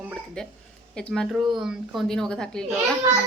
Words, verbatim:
ಹೋಗ್ಬಿಡ್ತಿದ್ದೆ. ಯಜಮಾನ್ರು ಒಂದಿನ ಹೋಗೋದು ಹಾಕ್ಲಿಲ್ಲ.